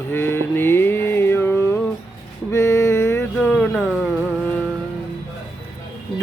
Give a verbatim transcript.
বেদনা